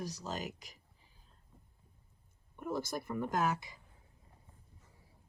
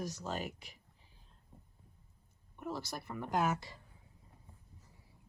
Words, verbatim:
is like what it looks like from the back.